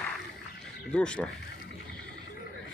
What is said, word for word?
Душно.